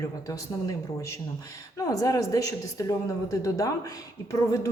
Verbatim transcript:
основним розчином. Ну, а зараз дещо дистильованої води додам і проведу